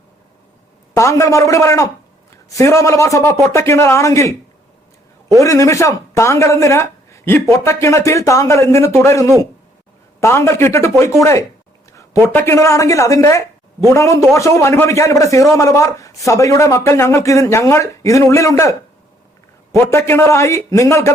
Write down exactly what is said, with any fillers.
താങ്കൾ മറുപടി പറയണം. സീറോ മലബാർ സഭ പൊട്ടക്കിണറാണെങ്കിൽ ഒരു നിമിഷം താങ്കൾ എന്തിന് ഈ പൊട്ടക്കിണറ്റിൽ താങ്കൾ എന്തിന് തുടരുന്നു? താങ്കൾക്ക് ഇട്ടിട്ട് പോയിക്കൂടെ? പൊട്ടക്കിണറാണെങ്കിൽ അതിന്റെ ഗുണവും ദോഷവും അനുഭവിക്കാൻ ഇവിടെ സീറോ മലബാർ സഭയുടെ മക്കൾ ഞങ്ങൾക്ക് ഇത് ഞങ്ങൾ ഇതിനുള്ളിലുണ്ട്. പൊട്ടക്കിണറായി നിങ്ങൾക്ക്